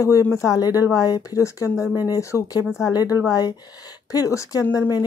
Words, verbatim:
हुए मसाले डलवाए, फिर उसके अंदर मैंने सूखे मसाले डलवाए, फिर उसके अंदर मैंने